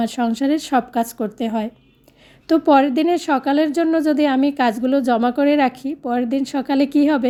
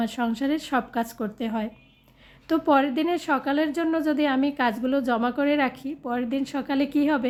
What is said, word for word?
সংসারের সব কাজ করতে হয়। তো পরের দিনের সকালের জন্য যদি আমি কাজগুলো জমা করে রাখি, পরের দিন সকালে কি হবে,